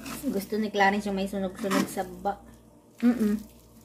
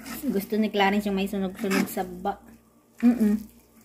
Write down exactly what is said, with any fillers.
Gusto ni Clarence yung may sunog-sunog sa ba. Mm-mm.